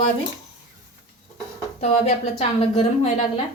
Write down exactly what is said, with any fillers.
तवा बी तवा बी आपला चांगला गरम व्हायला लागला.